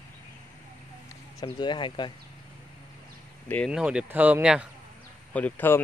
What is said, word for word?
Trăm rưỡi hai cây. Đến hồ điệp thơm nha. Hồ điệp thơm